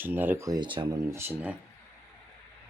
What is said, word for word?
Şunları koyacağım onun içine.